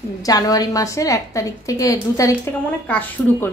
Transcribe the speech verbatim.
জানুয়ারি মাসের এক তারিখ থেকে দু তারিখ থেকে মনে কাজ শুরু করবে।